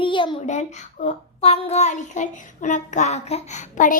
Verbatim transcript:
பிரியமுடன் பங்காளிகள் உனக்காக படை